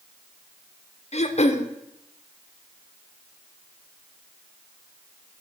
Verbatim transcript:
(no speech)